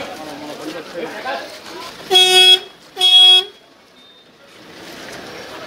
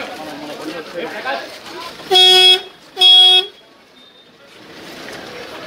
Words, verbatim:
(no speech)